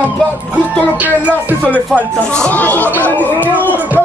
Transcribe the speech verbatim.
Justo lo que él hace, eso le falta.